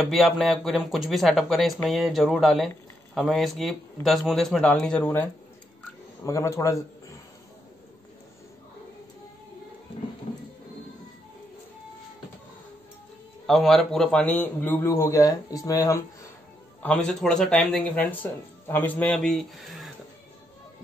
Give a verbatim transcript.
जब भी आपने एक्वेरियम कुछ भी सेटअप करें इसमें ये जरूर डालें। हमें इसकी दस बूंदें इसमें डालनी ज़रूर है, मगर मैं थोड़ा अब हमारा पूरा पानी ब्लू ब्लू हो गया है। इसमें हम हम इसे थोड़ा सा टाइम देंगे फ्रेंड्स। हम इसमें अभी